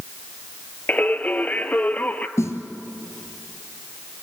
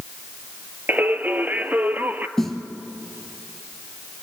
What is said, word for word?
(no speech)